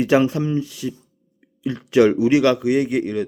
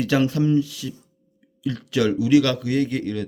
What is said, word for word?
이 장 삼십일 절 우리가 그에게 이르되